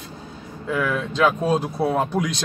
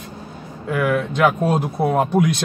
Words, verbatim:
é, de acordo com a polícia